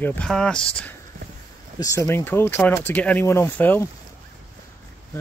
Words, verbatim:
Go past the swimming pool, try not to get anyone on film.